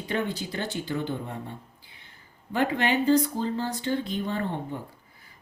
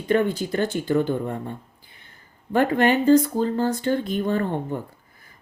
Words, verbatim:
ચિત્ર વિચિત્ર ચિત્રો દોરવામાં. But when the school master give her homework,